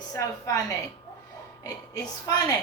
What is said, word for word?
So funny. It, it's funny.